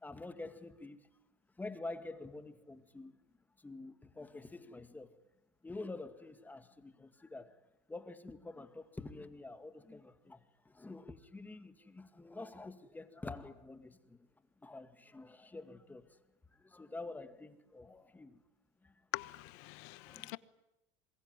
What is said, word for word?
I'm not getting paid. Where do I get the money from to to compensate myself? A whole lot of things has to be considered. One person will come and talk to me anyhow, all those kind of things. So it's really, it's really, it's not supposed to get to that level, honestly. If I should share my thoughts, so that's what I think of you.